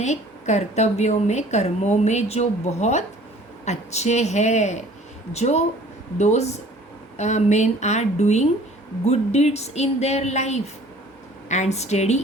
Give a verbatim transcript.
कर्तव्यों में, कर्मों में जो बहुत अच्छे हैं, जो those uh, men are doing good deeds in their life and steady